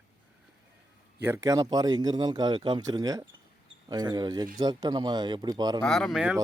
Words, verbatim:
இயற்கையான பாறை எங்கே இருந்தாலும் கா காமிச்சிருங்க எக்ஸாக்டாக நம்ம எப்படி பாறை பாறை மேல்